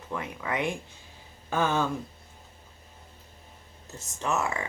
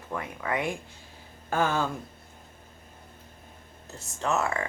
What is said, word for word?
point, right? Um, the star.